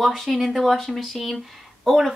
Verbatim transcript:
washing in the washing machine, all of